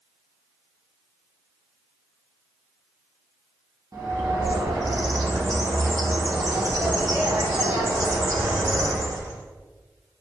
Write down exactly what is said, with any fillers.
(no speech)